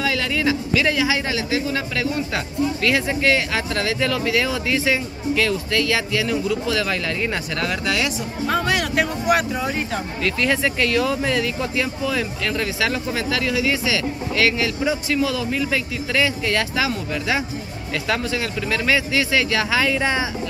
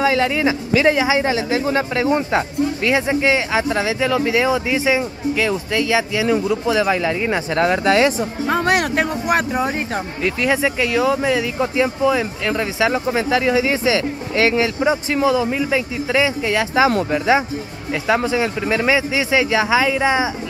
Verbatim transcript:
Bailarina, mire Yajaira, le tengo una pregunta. Fíjese que a través de los videos dicen que usted ya tiene un grupo de bailarinas, ¿será verdad eso? Más o menos, tengo cuatro ahorita. Y fíjese que yo me dedico tiempo en, en revisar los comentarios y dice, en el próximo dos mil veintitrés, que ya estamos, ¿verdad? Estamos en el primer mes, dice Yajaira